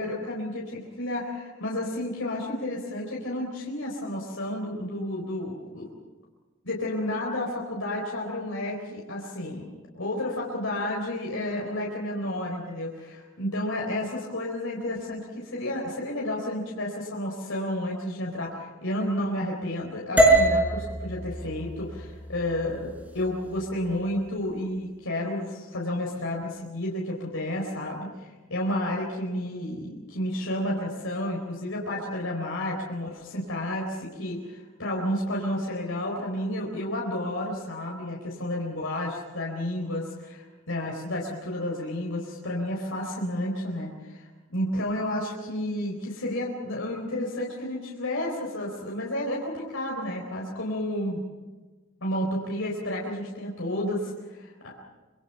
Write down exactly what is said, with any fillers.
o caminho que eu tinha que trilhar. Mas assim, o que eu acho interessante é que eu não tinha essa noção do, do, do determinada faculdade abre um leque assim, outra faculdade é um leque menor, entendeu? Então, é, essas coisas é interessante, que seria, seria legal se a gente tivesse essa noção antes de entrar. Eu não, não me arrependo, acho que é o melhor curso que eu podia ter feito, uh, eu gostei muito e quero fazer um mestrado em seguida que eu puder, sabe? É uma área que me, que me chama a atenção, inclusive a parte da gramática, morfossintaxe, que para alguns pode não ser legal, para mim eu, eu adoro, sabe? A questão da linguagem, estudar línguas, é, estudar a estrutura das línguas, para mim é fascinante, né? Então eu acho que, que seria interessante que a gente tivesse essas... Mas é, é complicado, né? Quase como uma utopia, esperar que a gente tenha todas